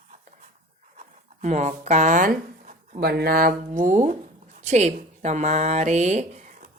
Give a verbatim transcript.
મકાન બનાવવું છે. તમારે